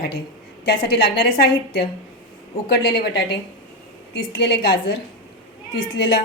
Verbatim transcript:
बटाटे. त्यासाठी लागणारे साहित्य: उकडलेले बटाटे, किसलेले गाजर, किसलेला